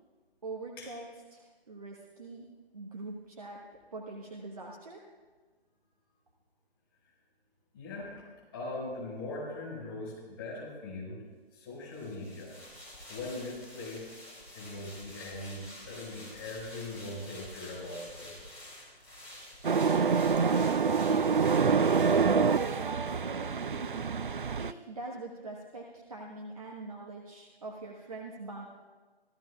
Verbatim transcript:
Overtext, risky, group chat, potential disaster. Yeah, um, the modern roast battlefield, social media. One misplaced emoji and suddenly everyone thinks you're a monster. It does with respect, timing, and knowledge of your friend's bump.